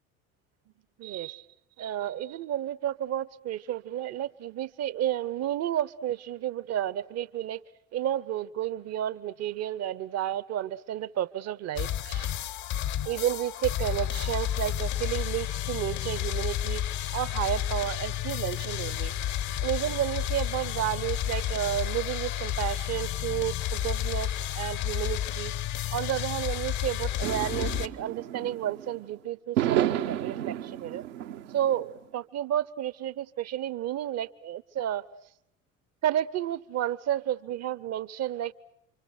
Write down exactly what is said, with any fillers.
Yes. Uh, even when we talk about spirituality, like, like if we say uh, meaning of spirituality would uh, definitely like inner growth, going beyond material uh, desire to understand the purpose of life. Even we say connections like a feeling links to nature, humanity, or higher power, as you mentioned earlier. And even when we say about values like uh, living with compassion, truth, forgiveness, and humility. On the other hand, when we say about awareness, like understanding oneself deeply through self-reflection, you know. So talking about spirituality, especially meaning like it's uh, connecting with oneself, as we have mentioned, like